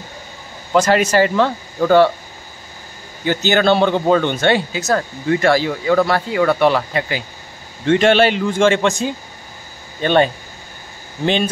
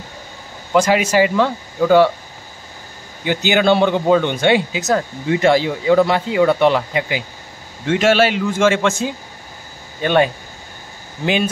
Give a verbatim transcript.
पछाडी साइडमा एउटा यो तेह्र नम्बरको बोल्ट हुन्छ है, ठीक छ। दुईटा यो एउटा माथि एउटा तल ठ्याक्कै दुईटालाई लुज गरेपछि यसलाई मेन